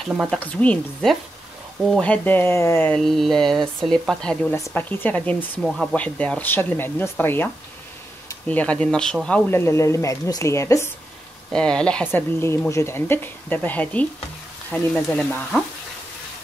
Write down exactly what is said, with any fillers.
واحد المذاق زوين بزاف. وهاد السليبات هذه ولا سباكيتي غادي نسموها بواحد الرشه د المعدنوس طريه اللي غادي نرشوها، ولا المعدنوس اليابس آه على حسب اللي موجود عندك. دابا هذه هاني مازال معاها